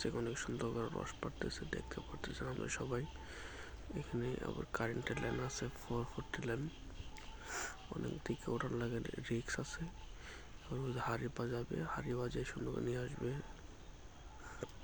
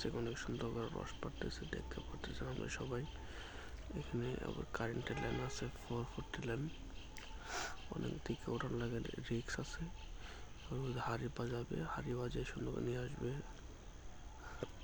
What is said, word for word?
অনেক সুন্দর করে রস পড়তেছে, দেখতে পাচ্ছেন আমরা সবাই। এখানে আবার কারেন্টের লাইন আছে, ফোর ফোরটি লাইন, অনেক দিকে ওঠার লাগে রিক্স আছে। হাড়ি বাজাবে, হাড়ি বাজিয়ে সুন্দর করে নিয়ে আসবে।